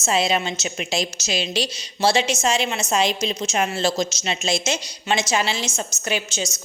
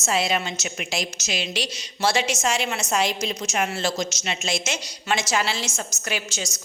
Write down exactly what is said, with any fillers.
సాయిరామ్ అని చెప్పి టైప్ చేయండి. మొదటిసారి మన సాయి పిలుపు ఛానల్లోకి వచ్చినట్లయితే మన ఛానల్ని సబ్స్క్రైబ్ చేసుకోండి.